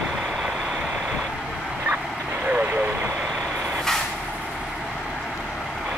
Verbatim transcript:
There I go.